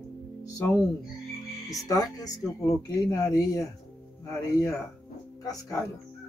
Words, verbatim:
São estacas que eu coloquei na areia, na areia cascalho.